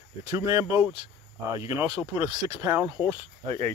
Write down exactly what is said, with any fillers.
They're two-man boats. Uh, you can also put a six-pound horse, a, a